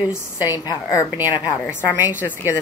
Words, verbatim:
Setting powder or banana powder. So I'm anxious to give this